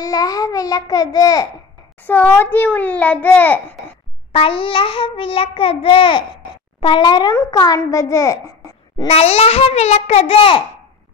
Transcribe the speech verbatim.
பல்லக விளக்குது. சோதி உள்ளது. பல்லக விளக்குது. பலரும் காண்பது. நல்லக விளக்குது.